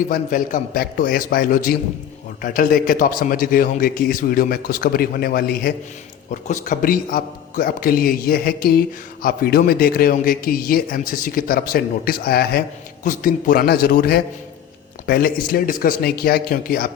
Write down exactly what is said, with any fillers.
One welcome back to S biology. और title देख के तो आप समझ गए होंगे कि इस वीडियो में खुशखबरी होने वाली है। और खुशखबरी आप आपके लिए ये है कि आप वीडियो में देख रहे होंगे कि ये एमसीसी की तरफ से नोटिस आया है। कुछ दिन पुराना ज़रूर है, पहले इसलिए डिस्कस नहीं किया क्योंकि आप